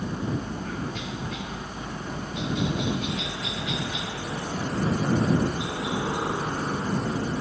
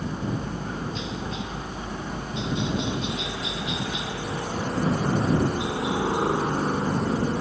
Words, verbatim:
(no speech)